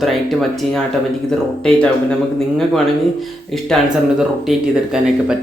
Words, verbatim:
Item വെച്ച് കഴിഞ്ഞാൽ automatic ഇത് റൊട്ടേറ്റ് ആകും. നമുക്ക് നിങ്ങൾക്ക് വേണമെങ്കിൽ ഇഷ്ടാനുസരണം ഇത് റൊട്ടേറ്റ് ചെയ്തെടുക്കാനൊക്കെ പറ്റും.